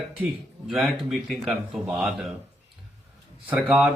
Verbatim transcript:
ਇਕੱਠੀ joint meeting ਕਰਨ ਤੋਂ ਬਾਅਦ ਸਰਕਾਰ